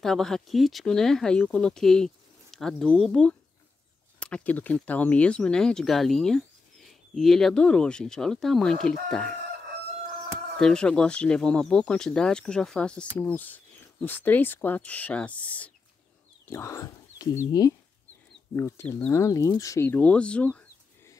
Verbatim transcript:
tava raquítico, né? Aí eu coloquei adubo aqui do quintal mesmo, né? De galinha. E ele adorou, gente. Olha o tamanho que ele tá. Então eu já gosto de levar uma boa quantidade, que eu já faço assim uns, uns três, quatro chás. Aqui, ó. Aqui. Meu hortelã lindo, cheiroso.